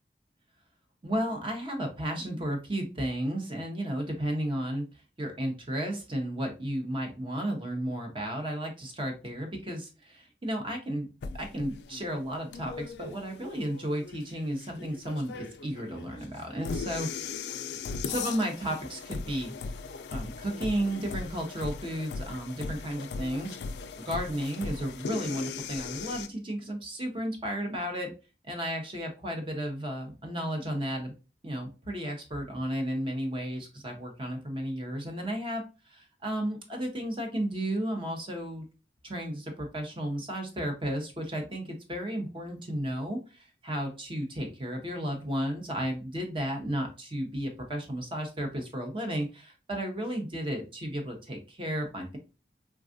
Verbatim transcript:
Well, I have a passion for a few things, and you know, depending on your interest and what you might want to learn more about, I like to start there because, you know, I can I can share a lot of topics, but what I really enjoy teaching is something someone is eager to learn about. And so some of my topics could be um, cooking different cultural foods, um, different kinds of things. Gardening is a really wonderful thing. I love teaching because I'm super inspired about it, and I actually have quite a bit of uh, a knowledge on that. You know, pretty expert on it in many ways because I've worked on it for many years. And then I have um, other things I can do. I'm also trained as a professional massage therapist, which I think it's very important to know how to take care of your loved ones. I did that not to be a professional massage therapist for a living, but I really did it to be able to take care of my